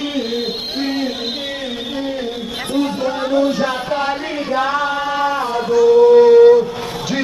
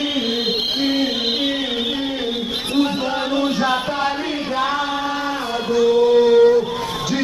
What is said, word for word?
O Zano já tá ligado.